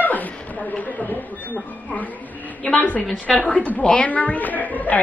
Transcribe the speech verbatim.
Your mom's leaving. She gotta go get the ball. Anne Marie. All right.